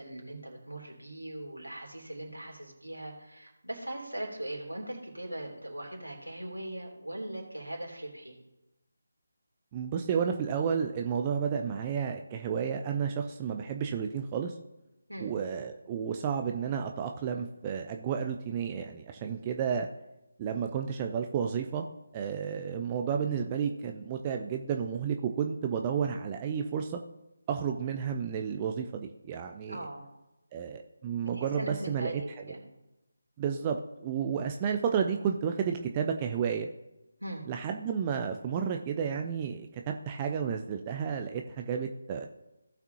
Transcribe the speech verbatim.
اللي أنت بتمُر بيه والأحاسيس اللي أنت حاسس بيها، بس عايزة أسألك سؤال، هو أنت الكتابة بتبقى واخدها كهواية والّا كهدف ربحي؟ بُصّي، هو أنا في الأول الموضوع بدأ معايا كهواية، أنا شخص ما باحبش الروتين خالص، إمم. و وصعب إن أنا أتأقلم في أجواء روتينية يعني، عشان كده لمّا كنت شغّال في وظيفة آآ، الموضوع بالنسبة لي كان مُتعب جدًا ومُهلِك، وكنت بادوّر على أي فرصة أخرج منها من الوظيفة دي، يعني آه. آآ، مجرّد تحس إنه بس ما لقيت استهلاك حاجة يعني. بالضبط، و وأثناء الفترة دي كنت واخد الكتابة كهواية. إمم. لحد أمّا في مرّة كده يعني كتبت حاجة ونزّلتها لقيتها جابت